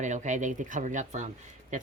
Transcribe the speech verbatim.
it, okay? They, they covered it up for him.